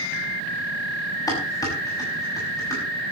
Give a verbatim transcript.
(no speech)